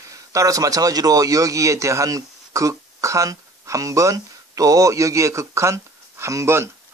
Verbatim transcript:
따라서 마찬가지로 여기에 대한 극한 한 번, 또 여기에 극한 한 번